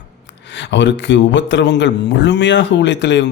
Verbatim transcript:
அவருக்கு உபத்திரவங்கள் முழுமையாக ஊழியத்தில் இருந்தது.